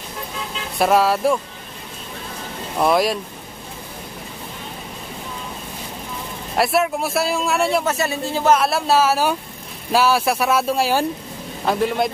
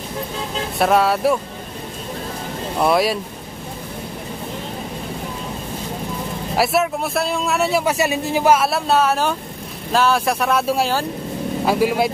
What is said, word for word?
Sarado. Oh, yan. Ay sir, kumusta yung ano nyo pasyal? Hindi nyo ba alam na ano? Na sasarado ngayon? Ang Dolomite